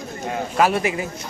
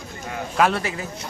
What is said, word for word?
काल होते की नाही